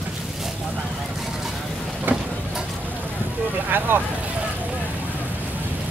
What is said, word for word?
Tôi là ăn thôi.